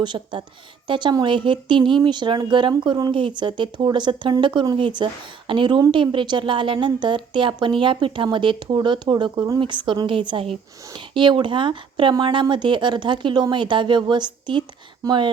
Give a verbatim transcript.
शकतात. त्याच्यामुळे हे तिन्ही मिश्रण गरम करून घ्यायचं, ते थोडंसं थंड करून घ्यायचं आणि रूम टेम्परेचरला आल्यानंतर ते आपण या पिठामध्ये थोडं थोडं करून मिक्स करून घ्यायचं आहे. एवढ्या प्रमाणामध्ये अर्धा किलो मैदा व्यवस्थित मळ